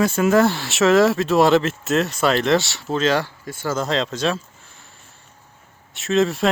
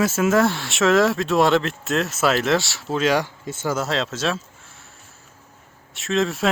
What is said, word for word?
Mesela şöyle bir duvarı bitti sayılır. Buraya bir sıra daha yapacağım. Şöyle bir